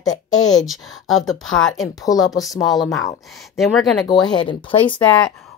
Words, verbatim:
the edge of the pot and pull up a small amount. Then we're going to go ahead and place that